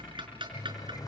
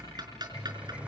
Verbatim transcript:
(no speech)